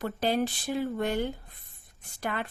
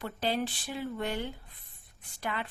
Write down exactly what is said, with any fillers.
potential will f- start